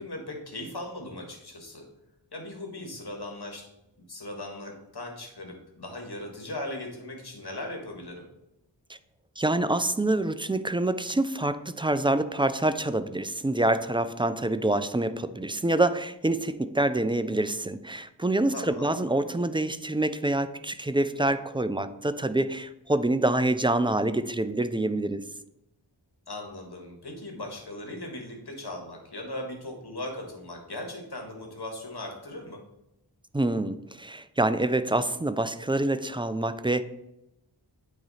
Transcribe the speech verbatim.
ve pek keyif almadım açıkçası. Ya bir hobiyi sıradanlaş, sıradanlıktan çıkarıp daha yaratıcı hale getirmek için neler yapabilirim? Yani, aslında rutini kırmak için farklı tarzlarda parçalar çalabilirsin. Diğer taraftan tabii doğaçlama yapabilirsin ya da yeni teknikler deneyebilirsin. Bunun yanı sıra Tamam. bazen ortamı değiştirmek veya küçük hedefler koymak da tabii hobini daha heyecanlı hale getirebilir diyebiliriz. Anladım. Peki başkalarıyla birlikte çalmak ya da bir topluluğa katılmak gerçekten de motivasyonu arttırır mı? Hımm. Yani, evet, aslında başkalarıyla çalmak ve